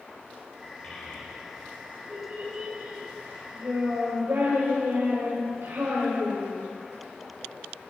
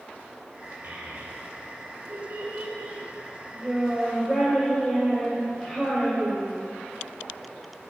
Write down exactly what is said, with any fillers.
You're running out of time.